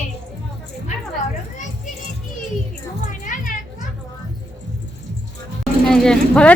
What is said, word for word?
ভালো